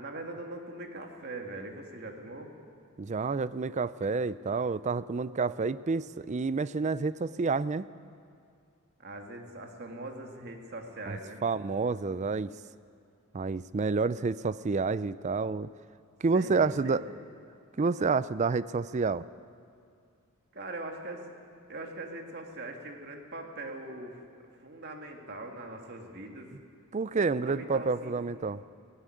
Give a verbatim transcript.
Na verdade, eu não tomei café, velho. E você já tomou? Já, já tomei café e tal. Eu tava tomando café e, pens... e mexendo nas redes sociais, né? As, redes, as famosas redes sociais, As né? famosas, as, as melhores redes sociais e tal. O que você acha da, o que você acha da rede social? Cara, eu acho que as, eu acho que as redes sociais têm um grande papel fundamental nas nossas vidas. Por que um grande Fundamental, papel assim, fundamental?